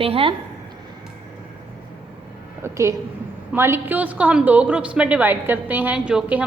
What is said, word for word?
हैं। Okay, molecules को हम दो ग्रुप्स में डिवाइड करते हैं जो कि हम